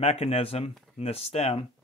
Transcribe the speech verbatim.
mechanism in the stem.